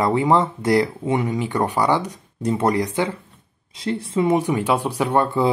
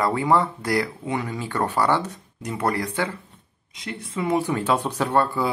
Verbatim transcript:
Awima de un microfarad din poliester și sunt mulțumit. Ați observat că